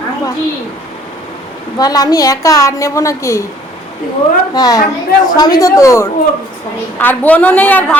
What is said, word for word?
বল আমি একা আর নেবো নাকি? হ্যাঁ সবই তো তোর, আর বোনও নেই আর